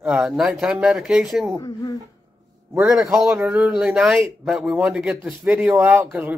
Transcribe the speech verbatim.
uh, nighttime medication. Mm-hmm. We're going to call it an early night, but we wanted to get this video out because we